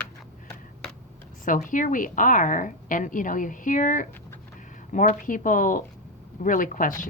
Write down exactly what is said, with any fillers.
So here we are, and you know, you hear more people really question